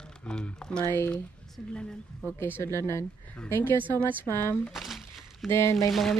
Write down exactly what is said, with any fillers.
Mm. May sudlanan. Okay, sudlanan. Thank you so much, ma'am. Then may mga